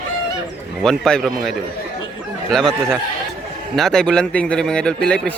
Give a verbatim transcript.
one five ra mga idol. Salamat po sa. Natay bulanting diri mga idol. Pilay pres